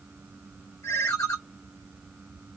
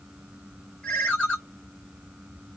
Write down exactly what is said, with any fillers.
(no speech)